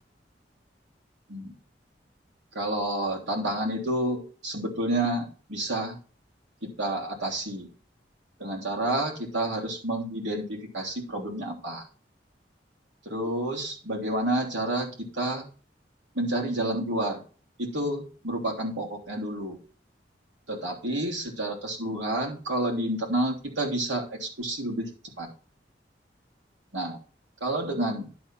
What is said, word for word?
Mmm. Kalau tantangan itu sebetulnya bisa kita atasi dengan cara kita harus mengidentifikasi problemnya apa. Terus bagaimana cara kita mencari jalan keluar, itu merupakan pokoknya dulu. Tetapi secara keseluruhan kalau di internal kita bisa eksekusi lebih cepat. Nah, kalau dengan